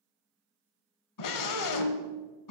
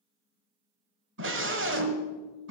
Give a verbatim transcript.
(no speech)